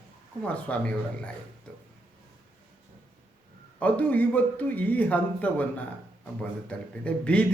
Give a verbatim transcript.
ಕುಮಾರಸ್ವಾಮಿಯವರಲ್ಲಾಯಿತು. ಅದು ಇವತ್ತು ಈ ಹಂತವನ್ನು ಬಂದು ತಲುಪಿದೆ. ಬೀದಿ